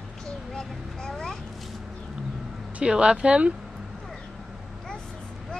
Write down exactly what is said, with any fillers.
Do you love him?